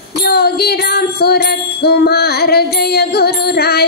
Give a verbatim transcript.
Yogi Ram Surat Kumar Jai Guru Rai.